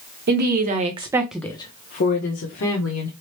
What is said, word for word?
Indeed, I expected it, for it is a family in